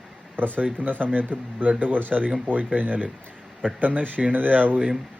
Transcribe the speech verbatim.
പ്രസവിക്കുന്ന സമയത്ത് ബ്ലഡ് കുറച്ചധികം പോയി കഴിഞ്ഞാൽ പെട്ടെന്ന് ക്ഷീണിതയാവുകയും